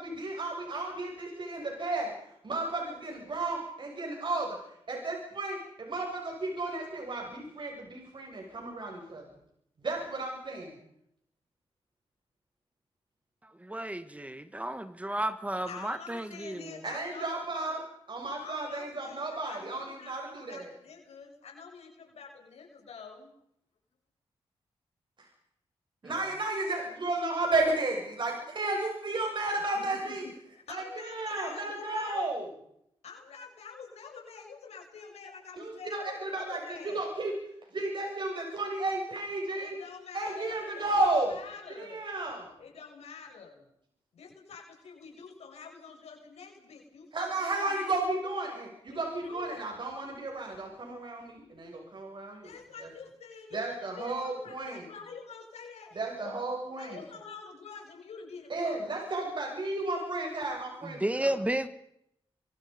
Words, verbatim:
we get all we all get this shit in the past. Motherfuckers getting grown and getting older. At this point, if motherfuckers gonna keep doing that shit, why be friends to be friends and come around each other? That's what I'm saying. Wait, G, don't drop her. My thing is, I ain't drop her. On my son, they ain't drop nobody. I don't even know how to do that. I know he ain't tripping about the niggas though. Now you know you just throwing on her baby daddy. He's like, damn, you feel bad about that G. I'm like, damn, let her go. I'm not, I was never mad. You talking about still mad like I was you mad. You still acting about like this. You gonna keep, G, that shit was in twenty eighteen, G. Eight years ago. Damn. It don't matter. This is the type of shit we do, so how we gonna judge the next bitch? You how long, how long you gonna keep doing it? You gonna keep doing it. I don't want to be around it. Don't come around me. It ain't gonna come around me. That's what you said. That's the whole point. That's the whole point. And let's talk about, do you want friends to have my friends? Deal, big